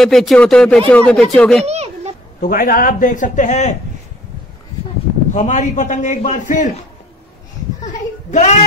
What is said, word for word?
पीछे होते हुए पीछे हो गए पीछे हो गए। तो गाइस आप देख सकते हैं हमारी पतंग एक बार फिर